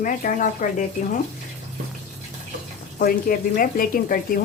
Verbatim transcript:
मैं turn off कर देती हूँ और इनकी अभी मैं प्लेटिंग करती हूँ।